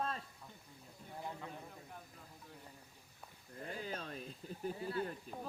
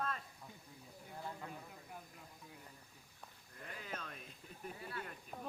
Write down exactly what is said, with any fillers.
এই